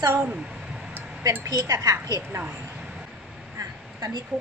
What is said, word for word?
ส้มเป็นพริกอะค่ะเผ็ดหน่อยอ่ะตอนนี้คลุก